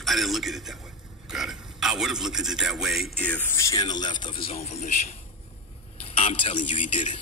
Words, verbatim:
I didn't look at it that way. Got it. I would have looked at it that way if Shannon left of his own volition. I'm telling you, he didn't.